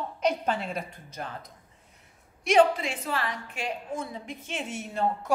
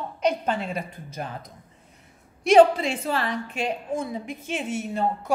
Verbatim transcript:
e il pane grattugiato. Io ho preso anche un bicchierino con